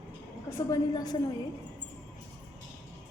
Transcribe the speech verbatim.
कसं बनेल असं नाही